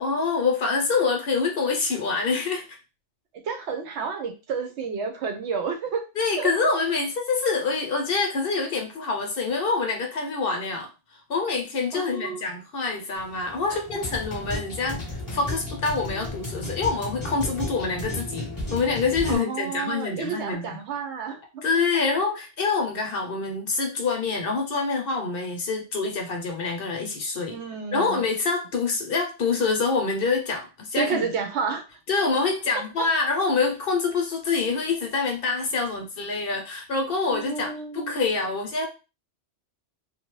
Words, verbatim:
哦，我反而是我的朋友会跟我一起玩诶。诶这样很好啊，你珍惜你的朋友。对，可是我们每次就是我也我觉得可是有一点不好的是，因为我们两个太会玩了，我们每天就很想哦，讲话，你知道吗？然后就变成我们很像 focus 不到我们要读书的时候，因为我们会控制不住我们两个自己，我们两个就很想讲话，哦，想讲话，一直想要想讲讲话。对，然后因为我们刚好我们是住外面，然后住外面的话，我们也是租一间房间，我们两个人一起睡。然后我嗯，每次要读书要读书的时候，我们就会讲，现在就开始讲话。对，我们会讲话，然后我们又控制不住自己，会一直在那边大笑什么之类的。然后过后我就讲不哦，可以啊，我现在